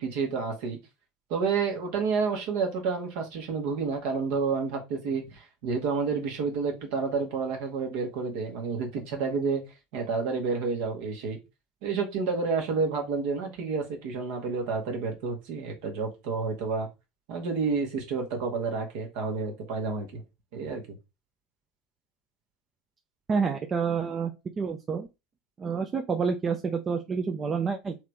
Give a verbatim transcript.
পিছেই তো আছেই। তবে ওটা নিয়ে আসলে এতটা আমি ফ্রাস্ট্রেশন এ ভুগি না। কারণ ধরো আমি ভাবতেছি যেহেতু আমাদের বিশ্ববিদ্যালয় একটু তাড়াতাড়ি পড়ালেখা করে বের করে দেয়, মানে ওদের তো ইচ্ছা থাকে যে হ্যাঁ, তাড়াতাড়ি বের হয়ে যাও এই সেই। তো এইসব চিন্তা করে আসলে ভাবলাম যে না ঠিকই আছে, টিউশন না পেলেও তাড়াতাড়ি বের তো হচ্ছি, একটা জব তো হয়তো বা আহ, যদি সৃষ্টিকর্তা কপালে রাখে তাহলে হয়তো পাইলাম আর কি, এই আর কি। হ্যাঁ হ্যাঁ, এটা ঠিকই বলছো। আহ, আসলে কপালে কি আছে এটা তো আসলে কিছু বলার নাই।